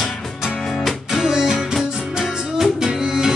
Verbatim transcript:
(no speech)